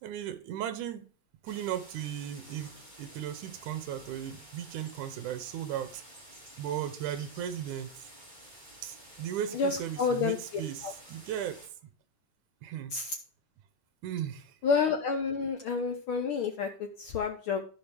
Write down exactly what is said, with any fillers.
I mean, imagine pulling up to a, a, a Taylor Swift concert or a weekend concert that is sold out, but you are the president. The way Secret Just Service call will them make to your space, you get. mm, Well, um, um, for me, if I could swap job